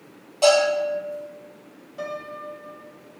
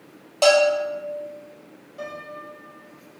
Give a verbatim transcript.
(no speech)